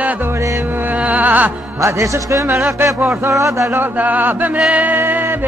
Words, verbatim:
دوری و دیشش که مرقه پرتورا دلال دا بمره